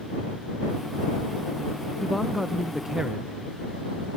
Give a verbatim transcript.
Yvonne got me the carrot.